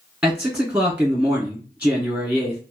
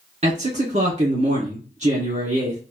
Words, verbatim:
At six o'clock in the morning, January eighth,